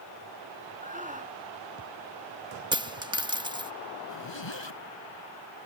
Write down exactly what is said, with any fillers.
(no speech)